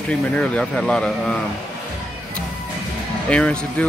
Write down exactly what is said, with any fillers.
Streaming early. I've had a lot of um, errands to do.